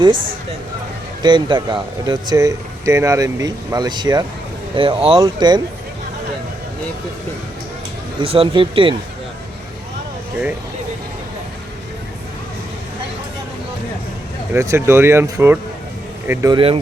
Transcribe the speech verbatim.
Ten টাকা। এটা হচ্ছে টেন আর এম বি মালয়েশিয়ার, all ten, this one fifteen. ওকে, এটা হচ্ছে ডোরিয়ান ফ্রুট। এই ডোরিয়ান